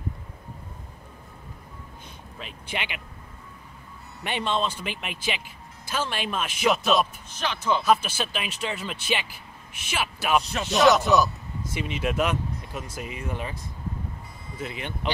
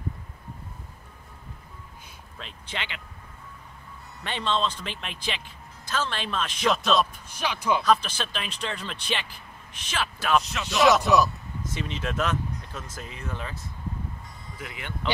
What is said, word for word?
Right, check it. My ma wants to meet my chick. Tell my ma shut, shut up. up. Shut up. Have to sit downstairs and my chick. Shut up. Shut, shut up. up. See when you did that, I couldn't see the lyrics. We'll do it again.